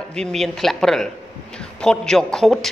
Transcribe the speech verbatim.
vì miền khẽ bờ phốt dọc coat